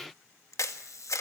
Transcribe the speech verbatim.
(no speech)